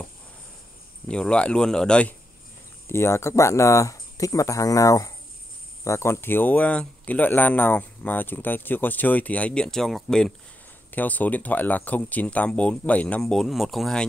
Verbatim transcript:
nhiều loại luôn ở đây. Thì uh, các bạn uh, thích mặt hàng nào và còn thiếu uh, cái loại lan nào mà chúng ta chưa có chơi thì hãy điện cho Ngọc Bền theo số điện thoại là không chín tám bốn bảy năm bốn một không hai.